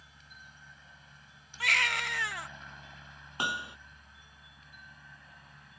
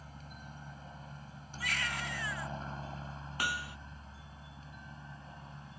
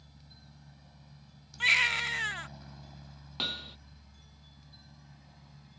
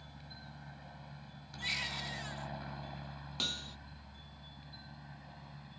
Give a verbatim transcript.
(no speech)